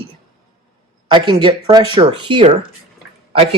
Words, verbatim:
I can get pressure here. I can